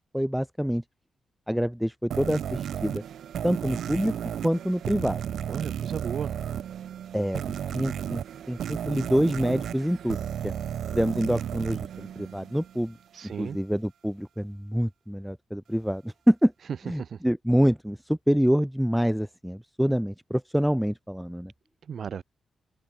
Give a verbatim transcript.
Foi basicamente a gravidez foi toda assistida, tanto no público quanto no privado. Olha, coisa boa. É, tinha tinha tem sempre ali dois médicos em tudo, que é tivemos endocrinologista no privado e no público, Sim. inclusive a do público é muito melhor do que a do privado. E muito, superior demais, assim, absurdamente, profissionalmente falando, né. Que mara